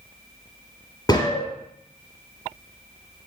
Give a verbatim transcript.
(no speech)